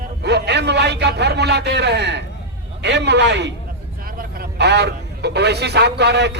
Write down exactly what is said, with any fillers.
वो M Y का formula दे रहे हैं, एम वाई। और ओवैसी साहब कह रहे हैं